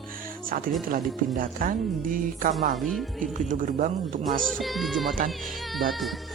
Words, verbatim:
saat ini telah dipindahkan di Kamawi di pintu gerbang untuk masuk di jembatan batu.